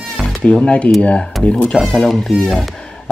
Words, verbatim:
Thì hôm nay thì đến hỗ trợ salon thì